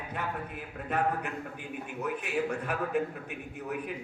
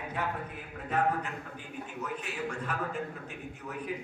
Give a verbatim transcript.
ત્યાં પછી પ્રજાનો જનપ્રતિનિધિ હોય છે, એ બધાનો જનપ્રતિનિધિ હોય છે.